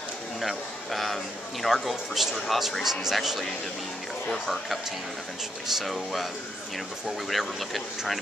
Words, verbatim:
No. Um, you know, our goal for Stewart-Haas Racing is actually to be a four-car Cup team eventually. So, uh, you know, before we would ever look at trying to